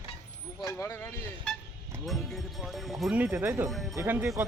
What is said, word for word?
ঘূর্ণিতে, তাই তো? এখান থেকে কত